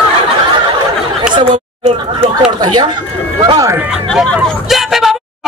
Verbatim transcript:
Esa huevo lo, lo cortas, ¿ya? ¡Ay! ¡Ya, pe,